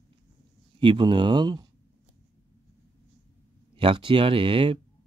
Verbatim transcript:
이분은 약지 아래